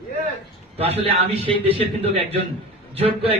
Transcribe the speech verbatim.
তো আসলে আমি সেই দেশের কিন্তু একজন যোগ্য